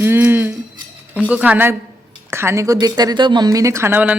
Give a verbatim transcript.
हम्म उनको खाना खाने को देखकर ही तो मम्मी ने खाना बनाना